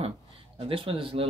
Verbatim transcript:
And this one is a little